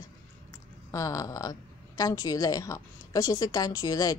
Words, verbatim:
呃柑橘类哈，尤其是柑橘类